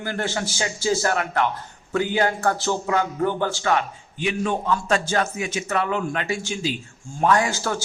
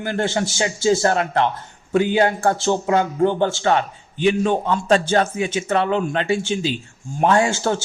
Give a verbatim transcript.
Remuneration set చేశారంట. Priyanka Chopra global star, ఎన్నో అంతర్జాతీయ చిత్రాల్లో నటించింది. మహేష్తో